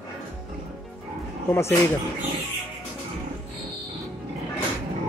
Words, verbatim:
Toma, Serena.